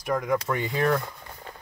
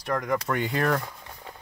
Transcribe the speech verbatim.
Start it up for you here.